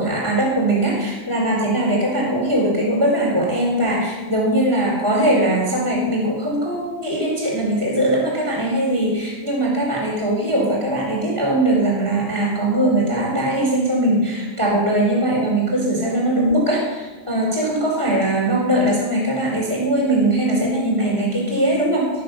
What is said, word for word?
Á Đông của mình á, là làm thế nào để các bạn cũng hiểu được cái nỗi vất vả của em và giống như là có thể là sau này mình cũng không có nghĩ đến chuyện là mình sẽ dựa dẫm vào các bạn ấy hay gì, nhưng mà các bạn ấy thấu hiểu và các bạn ấy biết ơn được rằng là, à, có người người ta đã hy sinh cho mình cả một đời như vậy và mình cư xử sao cho nó đúng mực á. Ờ, chứ không có phải là mong đợi là sau này các bạn ấy sẽ nuôi mình hay là sẽ là như này này kia kia ấy, đúng không?